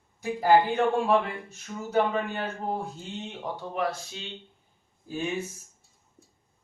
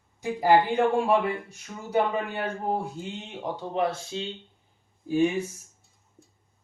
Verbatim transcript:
ঠিক একই রকম ভাবে শুরুতে আমরা নিয়ে আসবো হি অথবা শি, ইজ,